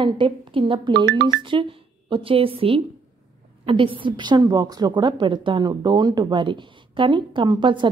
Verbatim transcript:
అంటే కింద ప్లేలిస్ట్ వచ్చేసి డిస్క్రిప్షన్ బాక్స్లో కూడా పెడతాను, డోంట్ వరీ. కానీ కంపల్సరీ